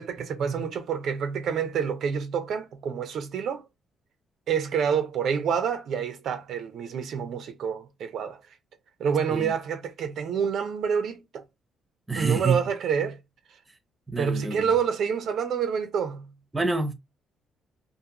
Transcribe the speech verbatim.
que se parece mucho porque prácticamente lo que ellos tocan, o como es su estilo, es creado por Ei Wada y ahí está el mismísimo músico Ei Wada. Pero bueno, sí. Mira, fíjate que tengo un hambre ahorita. No me lo vas a creer. Pero no, si no. quieres luego lo seguimos hablando, mi hermanito. Bueno.